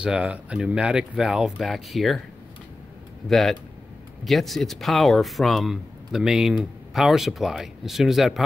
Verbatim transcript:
There's a, a pneumatic valve back here that gets its power from the main power supply. As soon as that power